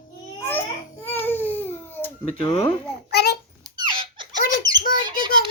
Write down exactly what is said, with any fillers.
Bittu